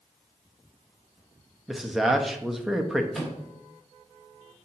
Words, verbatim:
Missus Ashe was very pretty.